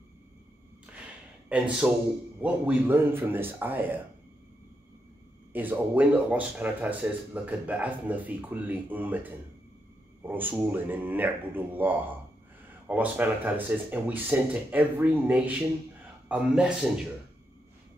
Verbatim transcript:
And so what we learn from this ayah is when Allah subhanahu wa ta'ala says, لَقَدْ بَعَثْنَا فِي كُلِّ أُمَّةٍ رَسُولًا أَن نَعْبُدُ اللَّهَ. Allah subhanahu wa ta'ala says, and we sent to every nation a messenger